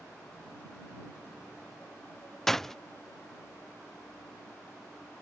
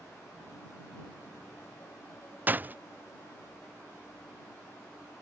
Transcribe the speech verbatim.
(no speech)